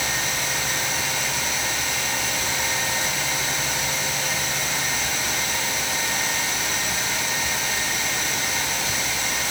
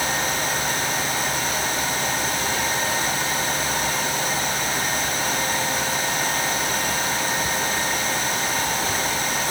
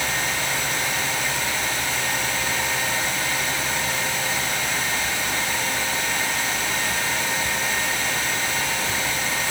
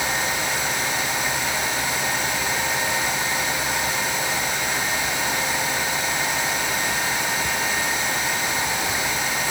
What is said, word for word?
(no speech)